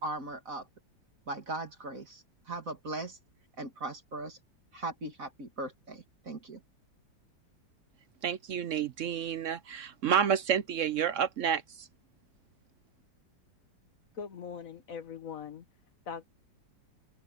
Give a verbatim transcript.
armor up by God's grace. Have a blessed and prosperous, happy, happy birthday. Thank you. Thank you, Nadine. Mama Cynthia, you're up next. Good morning, everyone. Doctor